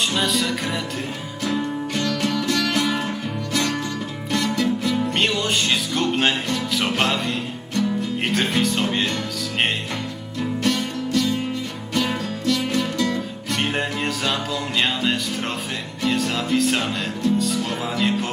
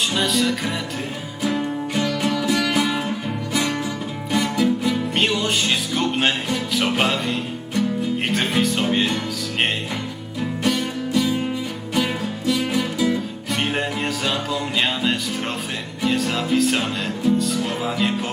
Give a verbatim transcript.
sekrety. Miłości zgubnej, co bawi i drwi sobie z niej. Chwile niezapomniane, strofy niezapisane, słowa nie po